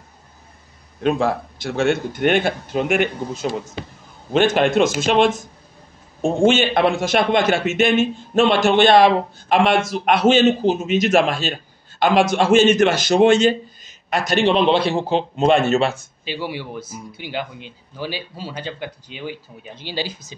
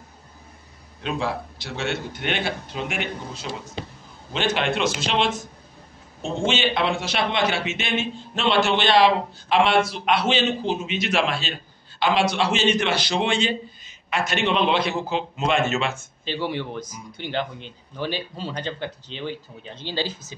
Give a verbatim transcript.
urumva cyangwa rero turereka turondere ubwo bushobozi ubure twari turose ubushobozi ubuye abantu twashaka kubakira ku ideni no matongo yabo amazu ahuye n'ukuntu binjiza amahera amazu ahuye n'ibyo bashoboye atari ngombwa ngo bake nkuko umubanyi yubatse ego muyobozi turi ngaho nyine none nk'umuntu aje avuga ati jewe itongo ryanje ngenda rifise